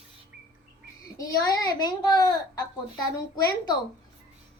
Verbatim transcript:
Y hoy les vengo a contar un cuento.